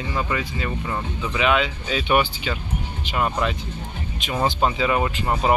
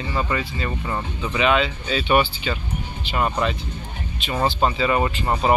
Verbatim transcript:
Не направите него, примерно. Добре, ай, ей този стикер ще направите. Че у нас пантера лъчо направо.